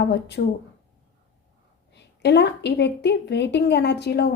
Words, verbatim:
కావచ్చు. ఇలా ఈ వ్యక్తి వెయిటింగ్ ఎనర్జీలో